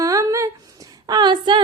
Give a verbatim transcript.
आशा